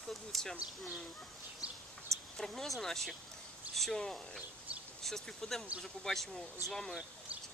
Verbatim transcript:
складуться прогнози наші, що, що співпадемо, вже побачимо з вами